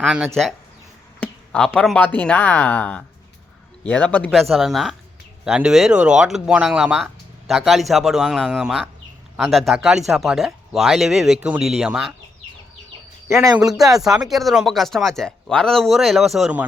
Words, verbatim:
நான் நினச்சேன். அப்புறம் பார்த்தீங்கன்னா எதை பற்றி பேசலைன்னா, ரெண்டு பேர் ஒரு ஹோட்டலுக்கு போனாங்களாமா, தக்காளி சாப்பாடு வாங்கினாங்களாமா. அந்த தக்காளி சாப்பாடை வாயிலவே வைக்க முடியலையாமா. ஏன்னா இவங்களுக்கு தான் சமைக்கிறது ரொம்ப கஷ்டமாச்சே, வர்றது பூரா இலவச வருமானம்.